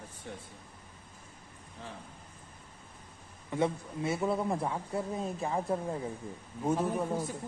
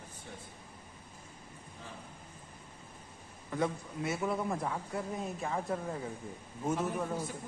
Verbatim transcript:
अच्छा अच्छा हाँ मतलब मेरे को लगा मजाक कर रहे हैं क्या चल रहा है करके भूत भूत वाला